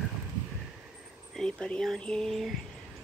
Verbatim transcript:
Anybody on here?